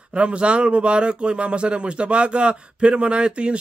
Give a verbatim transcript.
रमजान मुबारक को इमाम हसन मुश्तबा का फिर मनाए तीन